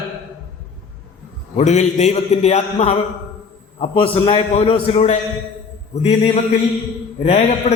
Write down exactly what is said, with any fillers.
ഒടുവിൽ ദൈവത്തിൻ്റെ ആത്മാവ് അപ്പോസ്തലനായ പൗലോസിലൂടെ പുതിയ നിയമത്തിൽ രേഖപ്പെടുത്തി